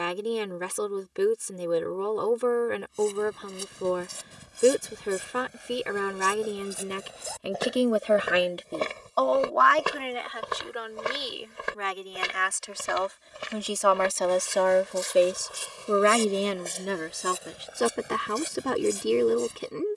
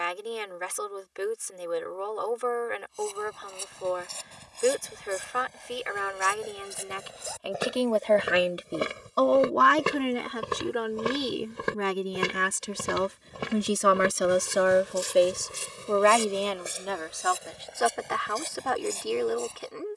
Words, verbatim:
Raggedy Ann wrestled with Boots, and they would roll over and over upon the floor, Boots with her front feet around Raggedy Ann's neck and kicking with her hind feet. "Oh, why couldn't it have chewed on me?" Raggedy Ann asked herself when she saw Marcella's sorrowful face, for Raggedy Ann was never selfish. "It's up at the house about your dear little kittens?"